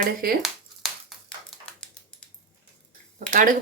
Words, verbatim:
கடுகு கடுகு